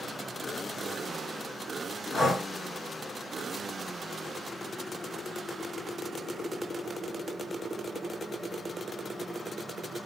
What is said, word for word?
(no speech)